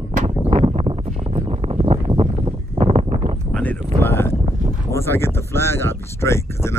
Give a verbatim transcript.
I need a flag. Once I get the flag, I'll be straight. Cause then